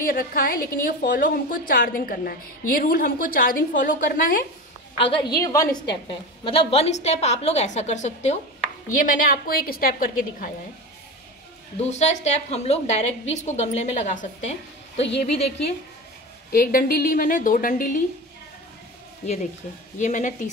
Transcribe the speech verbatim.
ये रखा है, लेकिन ये फॉलो हमको चार दिन करना है। ये रूल हमको चार दिन फॉलो करना है। अगर ये वन स्टेप है, मतलब वन स्टेप आप लोग ऐसा कर सकते हो। ये मैंने आपको एक स्टेप करके दिखाया है। दूसरा स्टेप हम लोग डायरेक्ट भी इसको गमले में लगा सकते हैं। तो ये भी देखिए, एक डंडी ली मैंने, दो डंडी ली, ये देखिए, ये मैंने तीसरा